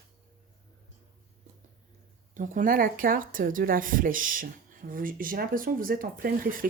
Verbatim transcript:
Donc, on a la carte de la flèche. J'ai l'impression que vous êtes en pleine réflexion.